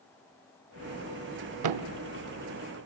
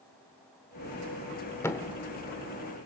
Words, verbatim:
(no speech)